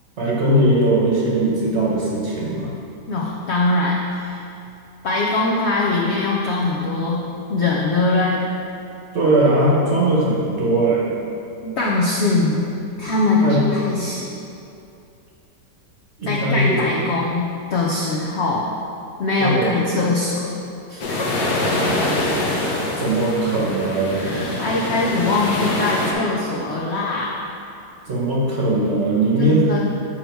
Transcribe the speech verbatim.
白宫也有一些你知道的事情吗？哦，当然，白宫它里面要装很多人，对不对？对啊，装了很多哎。但是呢，他们一开始在盖白宫的时候没有盖厕所。怎么可能？他一开始忘记盖厕所了啦。怎么可能？你真的